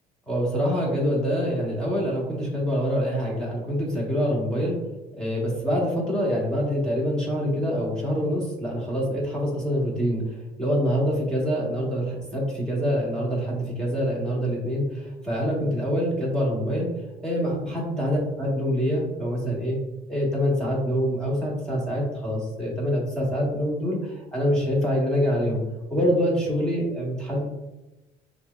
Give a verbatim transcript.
هو بصراحة الجدول ده يعني الأول أنا ما كنتش كاتبه على ورقة ولا أي حاجة، لأ أنا كنت مسجله على الموبايل. آآ، بس بعد فترة يعني بعد تقريبًا شهر كده أو شهر ونُص، لأ أنا خلاص بقيت حافظ أصلًا الروتين، اللي هو النهارده في كذا، النهارده الح السبت في كذا، لأ النهارده الحد في كذا، لأ النهارده الاتنين. فأنا كنت الأول كاتبه على الموبايل، آآ، م محدد عدد ساعات نوم ليّا، اللي هو مثلًا إيه، آآ، تمن ساعات نوم أو ساعات تسع ساعات خلاص، تمن أو تسع ساعات نوم دول أنا مش هينفع إن أنا آجي عليهم، وبرضه وقت شغلي آآ، متحدد.